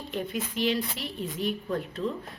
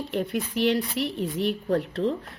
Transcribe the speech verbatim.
efficiency is equal to